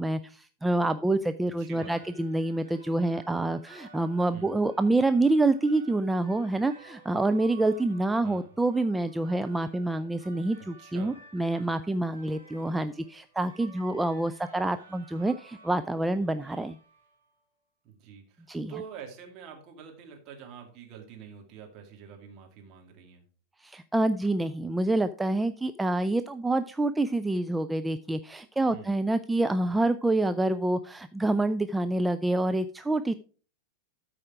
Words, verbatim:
मैं अ, आप बोल सकते हैं सही रोज़मर्रा बात की है। ज़िंदगी में तो जो है अ अ, म हुँ, बो मेरा मेरी गलती ही क्यों ना हो, है ना? अ, और मेरी गलती ना हो हाँ, तो भी मैं जो है माफ़ी माँगने से नहीं चूकती अच्छा, हूँ, मैं माफ़ी माँग लेती हूँ। हाँ जी, ताकि जो अ, वो सकारात्मक जो है वातावरण बना रहे। जी। जी हाँ। तो ऐसे में आपको गलत नहीं लगता जहाँ आपकी गलती नहीं होती, आप ऐसी जगह भी माफ़ी माँग रही हैं? अ, जी नहीं, मुझे लगता है कि अ, ये तो बहुत छोटी-सी चीज़ हो गई देखिए। क्या होता हुँ, है ना कि अ, हर कोई अगर वो घमंड दिखाने लगे और एक छोटी